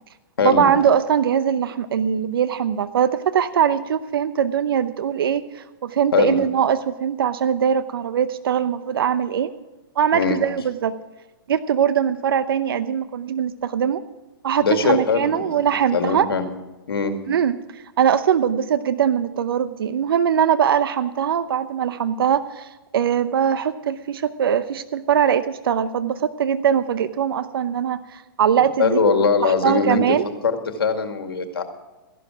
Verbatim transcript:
بابا حلو ده. عنده اصلا جهاز اللحم اللي بيلحم ده، ففتحت على اليوتيوب فهمت الدنيا بتقول ايه، وفهمت ايه حلو اللي ده. ناقص، وفهمت عشان الدايره الكهربائيه تشتغل المفروض اعمل ايه، وعملت زيه مم. بالظبط. جبت بوردة من فرع تاني قديم ما كناش بنستخدمه، ده وحطيتها شيء مكانه حلو. تمام ولحمتها. حلو. مم. امم انا اصلا بتبسط جدا من التجارب دي. المهم ان انا بقى لحمتها، وبعد ما لحمتها أه بحط الفيشه في فيشه الفرع، لقيته اشتغل، فاتبسطت جدا وفاجئتهم اصلا ان انا علقت حلو الزيت والله العظيم وصلحتها ان انت كمان. فكرت فعلا